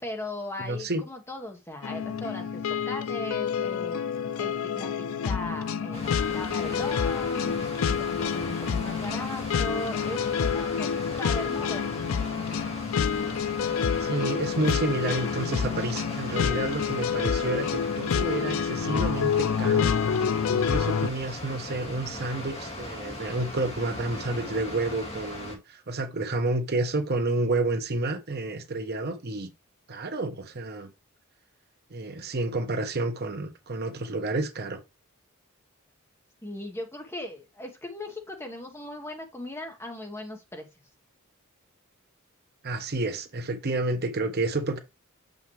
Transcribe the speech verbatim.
pero Pero hay sí. como todo, o sea, hay restaurantes locales, eh, este, la pizza, eh, la hora del horno, que te sale un poco más barato, es cosas que tú sabes mover. Sí, es muy similar entonces a París. En realidad lo que me pareció era que todo era excesivamente caro. Incluso comías, no sé, un sándwich de, de un croque madame, un sándwich de huevo con, o sea, de jamón queso con un huevo encima eh, estrellado y caro, o sea, eh, sí, en comparación con, con otros lugares, caro. Y yo creo que es que en México tenemos muy buena comida a muy buenos precios. Así es, efectivamente creo que eso, porque